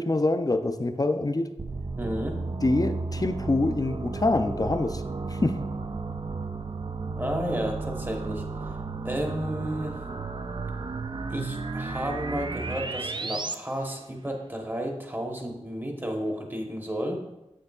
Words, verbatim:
ich mal sagen, gerade was Nepal angeht. Mhm. D. Thimphu in Bhutan, da haben wir es. Ah ja, tatsächlich. Ähm, ich habe mal gehört, dass La Paz über dreitausend Meter hoch liegen soll.